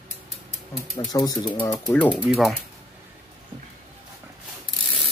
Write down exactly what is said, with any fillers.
Đằng sau sử dụng khối lỗ bi vòng.